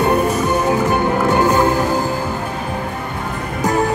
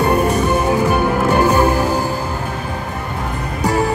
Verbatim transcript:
(no speech)